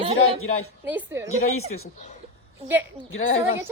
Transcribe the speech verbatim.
Giray, Giray. Ne istiyorum? Giray'ı istiyorsun. Ge Giray hayvan.